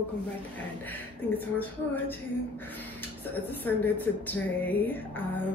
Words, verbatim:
Welcome back and thank you so much for watching. So it's a Sunday today. um